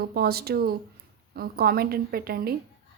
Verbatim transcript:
Positive comment అని పెట్టండి.